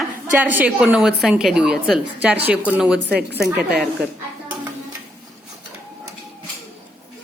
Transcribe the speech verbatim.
चारशे एकोणनव्वद संख्या देऊया. चल चारशे एकोणनव्वद संख्या तयार कर.